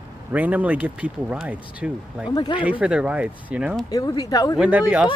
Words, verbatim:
randomly give people rides too. Like, oh my God, pay for their rides, you know? It would be, that would Wouldn't be really that be fun. awesome?